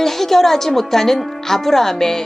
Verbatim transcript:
해결하지 못하는 아브라함의